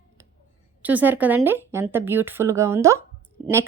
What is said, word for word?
చూసారు కదండి ఎంత బ్యూటిఫుల్గా ఉందో. నెక్స్ట్